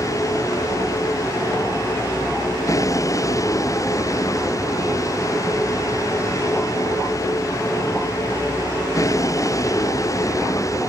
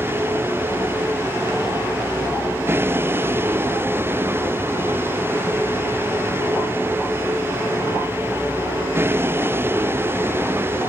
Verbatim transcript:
(no speech)